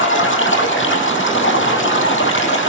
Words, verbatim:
(no speech)